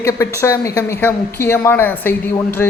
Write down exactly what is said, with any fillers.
கிடைக்கப்பெற்ற மிக மிக முக்கியமான செய்தி ஒன்று.